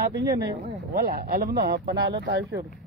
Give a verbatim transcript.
Atin yan eh. Wala. Alam na, panalo tayo sure.